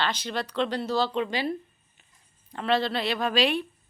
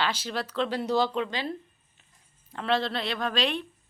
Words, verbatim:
আশীর্বাদ করবেন, দোয়া করবেন আমরা যেন এভাবেই